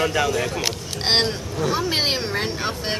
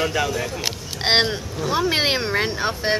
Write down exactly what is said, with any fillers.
On down there, come on. Um, one million rent off of